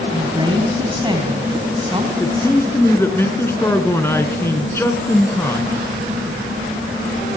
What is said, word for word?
Needless to say, it seems to me that Mister Starborn and I came just in time.